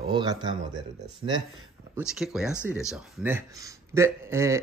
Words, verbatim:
大型モデルですね。うち結構安いでしょ。ね。で、えー